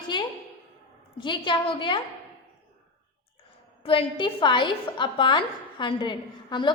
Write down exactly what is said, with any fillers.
ये ये क्या हो गया ट्वेंटी फाइव अपान हंड्रेड। हम लोग